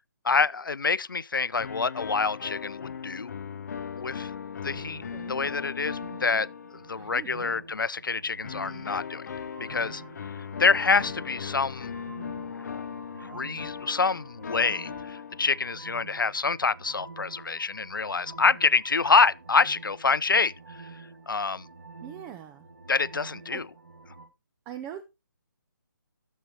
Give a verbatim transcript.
I it makes me think, like, what a wild chicken would do with the heat the way that it is, that the regular domesticated chickens are not doing. Because there has to be some reason, some way the chicken is going to have some type of self-preservation and realize, I'm getting too hot, I should go find shade. Um, Yeah. that it doesn't I do. I know